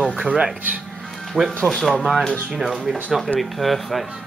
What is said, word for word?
all correct with plus or minus, you know, I mean, it's not going to be perfect.